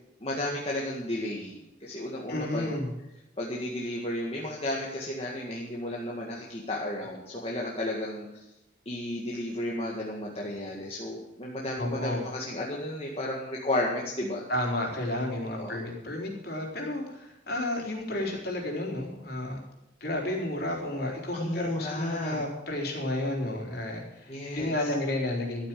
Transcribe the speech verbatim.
madami talagang delay. Kasi unang-una 'pag Mm. 'pag dine-deliver yung may mga gamit kasi na ano, eh, na hindi mo lang naman nakikita around. So, kailangan talagang i-deliver yung mga gano'ng materyales. So, may madami madami pa Oo. kasing ano na nun, eh, parang requirements, 'di ba? Tama, kailangan may mga Oo. permit-permit pa. Pero, ah, yung presyo talaga nun 'no, ah, grabe mura kung, ah, Ang iko-compare mo sa mga mura. presyo ngayon 'no, eh, yun nga lang Yes. rin na naging